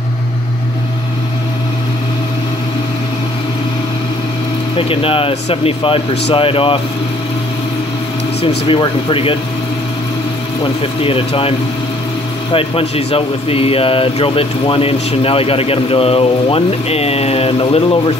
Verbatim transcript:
Taking uh, seventy-five per side off. Seems to be working pretty good. one fifty at a time. I had punched these out with the uh, drill bit to one inch, and now I got to get them to one and a little over